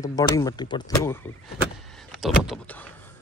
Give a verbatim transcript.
तो बड़ी मट्टी पड़ती है। तो बता बता